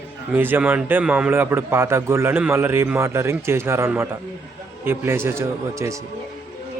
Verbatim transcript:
Museum అంటే మామూలుగా అప్పుడు పాత గుళ్ళని మళ్ళీ రీమోడలింగ్ చేసినారనమాట ఈ ప్లేసెస్ వచ్చేసి.